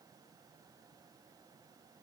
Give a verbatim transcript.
(no speech)